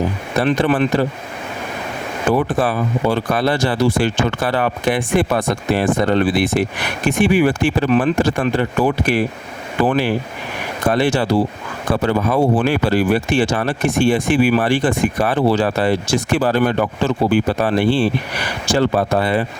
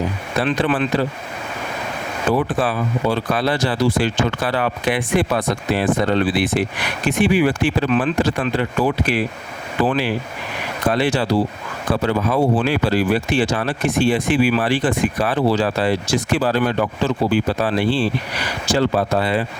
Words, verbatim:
तंत्र मंत्र, टोटका और काला जादू से छुटकारा आप कैसे पा सकते हैं सरल विधि से। किसी भी व्यक्ति पर मंत्र, तंत्र, टोटके, टोने, काले जादू का प्रभाव होने पर व्यक्ति अचानक किसी ऐसी बीमारी का शिकार हो जाता है जिसके बारे में डॉक्टर को भी पता नहीं चल पाता है।